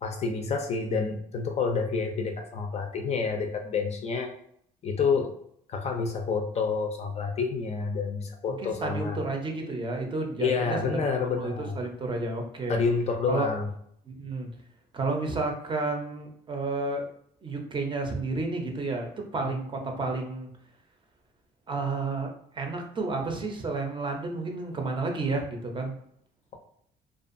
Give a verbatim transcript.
Pasti bisa sih dan tentu kalau udah V-I-P dekat sama pelatihnya ya, dekat bench-nya, itu Kakak bisa foto sama pelatihnya dan bisa Oke, foto stadium tour sama aja gitu ya, itu jatuhnya iya, sebenarnya bener foto itu bener. stadium tour aja, oke. Stadium tour Kalau doang. mhm, kalau misalkan, eee, U K-nya sendiri nih gitu ya, itu paling kota paling, eee, enak tuh apa sih selain London mungkin kemana lagi ya gitu kan?